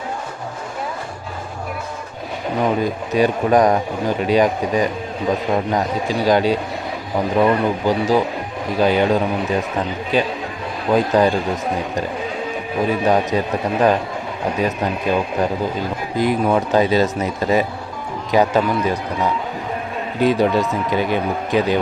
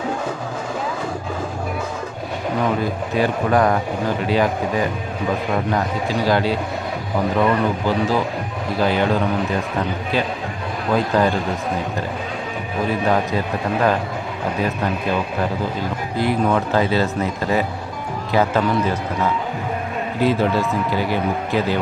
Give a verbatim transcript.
ನೋಡಿ ತೇರು ಕೂಡ ಇನ್ನೂ ರೆಡಿ ಆಗ್ತಿದೆ. ಬಸವಣ್ಣ ಎತ್ತಿನ ಗಾಡಿ ಒಂದು ರೌಂಡ್ ಬಂದು ಈಗ ಏಳೂರಮ್ಮನ ದೇವಸ್ಥಾನಕ್ಕೆ ಹೋಗ್ತಾ ಇರೋದು ಸ್ನೇಹಿತರೆ. ಊರಿಂದ ಆಚೆ ಇರ್ತಕ್ಕಂಥ ಆ ದೇವಸ್ಥಾನಕ್ಕೆ ಹೋಗ್ತಾ ಇರೋದು. ಇಲ್ಲಿ ಈಗ ನೋಡ್ತಾ ಇದ್ದೀರಾ ಸ್ನೇಹಿತರೆ, ಖ್ಯಾತಮ್ಮನ ದೇವಸ್ಥಾನ. ಬಿ ದೊಡ್ಡರಸಿನಕೆರೆಗೆ ಮುಖ್ಯ ದೇವ